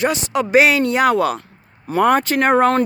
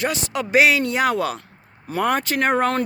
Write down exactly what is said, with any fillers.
Just obeying Yahweh, marching around